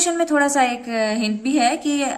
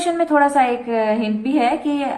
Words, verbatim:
में थोड़ा सा एक हिंट भी है कि